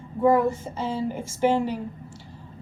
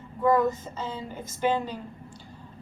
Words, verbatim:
growth and expanding.